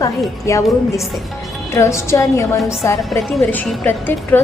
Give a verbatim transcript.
आहे यावरून दिसते. ट्रस्टच्या नियमानुसार प्रतिवर्षी प्रत्येक ट्रस्ट